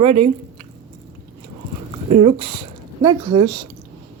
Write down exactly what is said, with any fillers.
Ready? It looks like this.